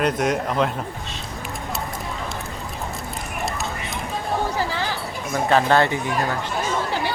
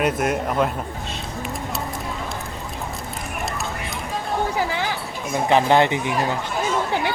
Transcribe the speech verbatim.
ไม่ได้ซื้อเอาไว้นะผู้ชนะมันกันได้จริงๆใช่ไหม